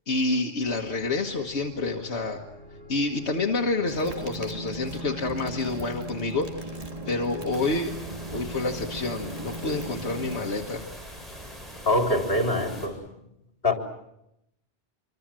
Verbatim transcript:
y, y las regreso siempre, o sea, y, y también me ha regresado cosas, o sea, siento que el karma ha sido bueno conmigo, pero hoy, hoy fue la excepción, no pude encontrar mi maleta. Oh, qué pena eso. Ah,